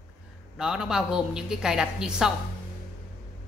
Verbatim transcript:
Đó, nó bao gồm những cái cài đặt như sau.